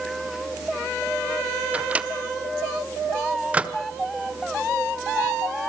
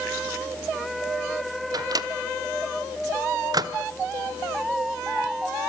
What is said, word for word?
(no speech)